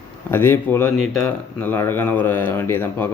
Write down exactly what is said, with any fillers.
அதே போல் நீட்டாக நல்லா அழகான ஒரு வண்டியை தான் பார்க்க